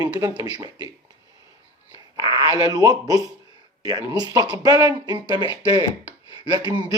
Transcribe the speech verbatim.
من كده انت مش محتاج. على الوقت بص يعني مستقبلا انت محتاج، لكن